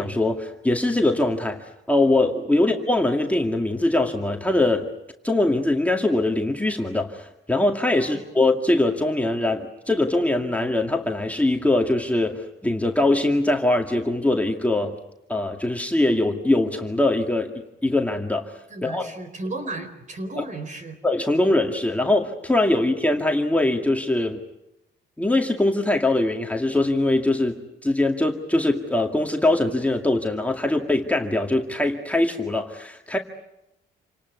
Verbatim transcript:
说也是这个状态。呃，我我有点忘了那个电影的名字叫什么，它的中文名字应该是我的邻居什么的。然后他也是说，这个中年人，这个中年男人，他本来是一个就是领着高薪在华尔街工作的一个呃，就是事业有有成的一个一一个男的。然后。是成功男，成功人士。对，成功人士。然后突然有一天，他因为就是因为是工资太高的原因，还是说是因为就是之间就就是呃公司高层之间的斗争，然后他就被干掉，就开开除了。开